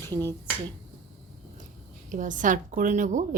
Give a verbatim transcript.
নিচ্ছি। এবার সার্ভ করে নেব।